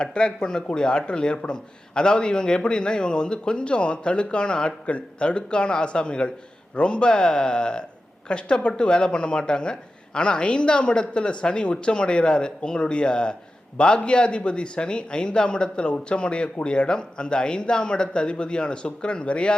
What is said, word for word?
Attract பண்ணக்கூடிய ஆற்றல் ஏற்படும். அதாவது இவங்க எப்படின்னா இவங்க வந்து கொஞ்சம் தடுக்கான ஆட்கள், தடுக்கான ஆசாமிகள், ரொம்ப கஷ்டப்பட்டு வேலை பண்ண மாட்டாங்க. ஆனால் ஐந்தாம் இடத்துல சனி உச்சமடைகிறாரு. உங்களுடைய பாக்யாதிபதி சனி ஐந்தாம் இடத்துல உச்சமடையக்கூடிய இடம். அந்த ஐந்தாம் இடத்து அதிபதியான சுக்கிரன் விரையா